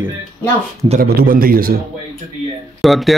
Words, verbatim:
નહીતર બધું બંધ થઈ જશે. તો અત્યારે